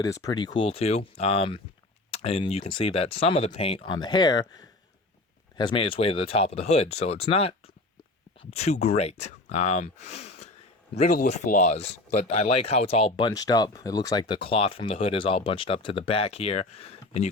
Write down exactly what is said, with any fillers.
It is pretty cool too. Um, and you can see that some of the paint on the hair has made its way to the top of the hood, so it's not too great. Um, riddled with flaws, but I like how it's all bunched up. It looks like the cloth from the hood is all bunched up to the back here, and you